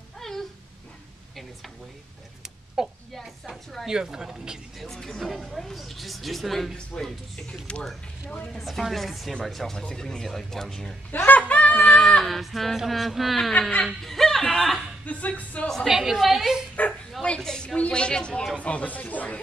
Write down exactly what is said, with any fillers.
And it's way better. Oh. Yes, that's right. You have fun. Oh, kidding. That's good. Just, just wait, just wait. It could work. No, I think funny. This could stand by itself. I think we can get like down here. This looks so. Stay away. Wait, wait, wait. Oh, this is